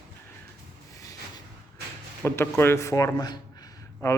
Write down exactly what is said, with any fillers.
от такої форми.